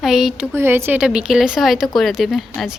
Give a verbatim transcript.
এইটুকু হয়েছে, এটা বিকেলে এসে হয়তো করে দেবে আজ।